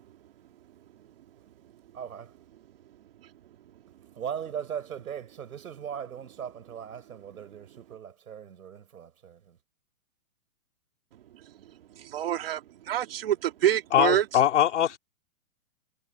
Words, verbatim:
Okay. While he does that, so Dave, so this is why I don't stop until I ask them whether they're supralapsarians or infralapsarians. Lord have not you with the big I'll, words. I'll, I'll, I'll